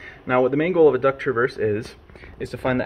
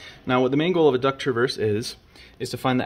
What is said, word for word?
Now what the main goal of a duct traverse is, is to find the